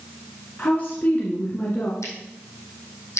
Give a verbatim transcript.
How speedy with my dog!